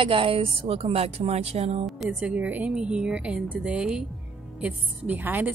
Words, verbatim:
Hi guys, welcome back to my channel. It's your girl Amy here, and today it's behind the